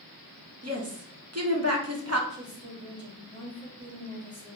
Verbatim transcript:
Yes, give him back his pouch. One foot beating nervously.